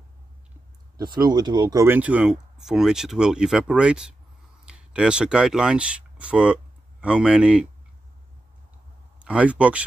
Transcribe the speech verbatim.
the fluid will go into and from which it will evaporate. There's a guidelines for how many hive boxes